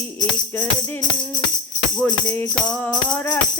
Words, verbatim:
एक दिन भूलेगा रट